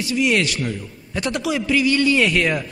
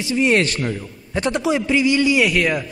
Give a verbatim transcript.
вечную. Это такая привилегия